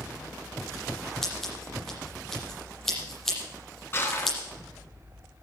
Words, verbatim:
(no speech)